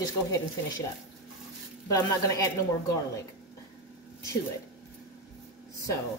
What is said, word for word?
just go ahead and finish it up. But I'm not going to add no more garlic to it. So,